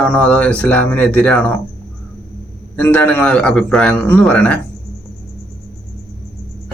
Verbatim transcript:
ആണോ അതോ ഇസ്ലാമിനെതിരാണോ? എന്താണ് നിങ്ങളുടെ അഭിപ്രായം എന്ന് പറയണേ.